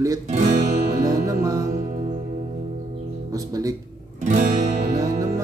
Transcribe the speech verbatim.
Ulit, wala namang. Tapos balik. Wala namang.